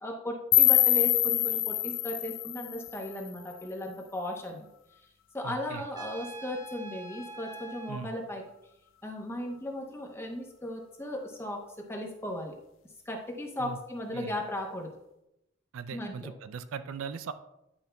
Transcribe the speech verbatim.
ఆహ్, పొట్టి బట్టలేసుకొని కొంచెం పొట్టి స్కర్ట్స్ ఏసుకుంటే అంత స్టైల్ అనమాట. ఆ పిల్లలంతా పాష్ అని. సో, అలా ఓకే. ఆహ్, స్కర్ట్స్ ఉండేవి. స్కర్ట్స్ కొంచెం హ్మ్. మోకాళ్ళ పైకి ఆహ్, మా ఇంట్లో మాత్రం ఎన్ని స్కర్ట్స్, సాక్స్ కలిసిపోవాలి. స్కర్ట్‌కి, సాక్స్‌కి మధ్యలో ఓకే. గ్యాప్ రాకూడదు అదే. మా ఇంట్లో. కొంచెం పెద్ద స్కర్ట్ ఉండాలి. సా